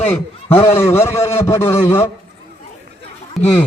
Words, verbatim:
அவர்களை வருகிறவர்களை போட்டி வரைக்கும்